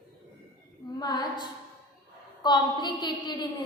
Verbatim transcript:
much complicated in